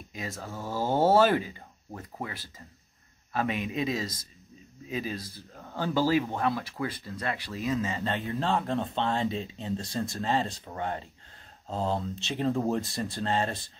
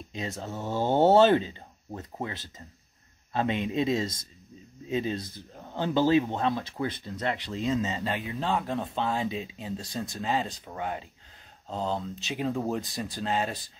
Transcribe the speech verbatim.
is loaded with quercetin. I mean, it is it is unbelievable how much quercetin is actually in that. Now, you're not going to find it in the Cincinnatus variety. Um, Chicken of the Woods Cincinnatus,